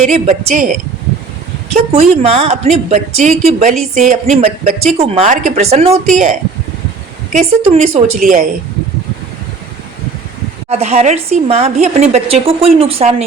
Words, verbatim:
मेरे बच्चे हैं। क्या कोई माँ अपने बच्चे की बलि से अपने बच्चे को मार के प्रसन्न होती है? कैसे तुमने सोच लिया है? साधारण सी माँ भी अपने बच्चे को कोई नुकसान नहीं